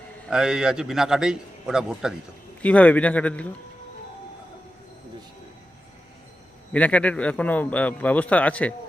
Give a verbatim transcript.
এই আছে বিনা কার্ডেই ওরা ভোটটা দিত। কীভাবে বিনা কার্ডে দিল? বিনা কার্ডের কোনো ব্যবস্থা আছে?